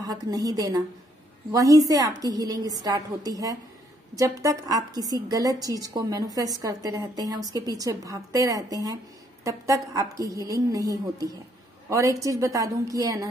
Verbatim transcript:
हक नहीं देना, वहीं से आपकी हीलिंग स्टार्ट होती है। जब तक आप किसी गलत चीज को मैनिफेस्ट करते रहते हैं, उसके पीछे भागते रहते हैं, तब तक आपकी हीलिंग नहीं होती है। और एक चीज बता दूं कि ये